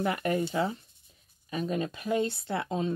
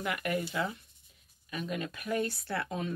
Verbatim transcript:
that over. I'm going to place that on